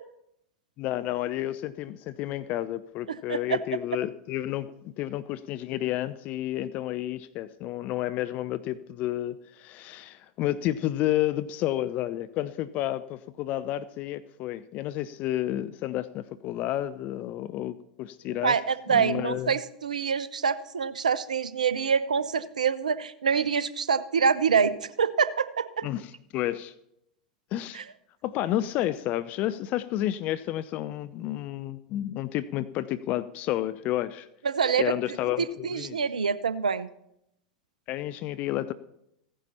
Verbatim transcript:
Não, não, olha, eu senti-me senti-me em casa, porque eu tive, tive, num, tive num curso de engenharia antes e então aí esquece, não, não é mesmo o meu tipo de, o meu tipo de, de pessoas, olha. Quando fui para, para a Faculdade de Artes, aí é que foi. Eu não sei se, se andaste na faculdade ou, ou curso tiraste. Ah, até, mas... não sei se tu ias gostar, porque se não gostaste de engenharia, com certeza não irias gostar de tirar direito. Pois. Opa, não sei, sabes? Sabes que os engenheiros também são um, um, um tipo muito particular de pessoas, eu acho. Mas olha, era um tipo de engenharia também. Era engenharia eletrónica.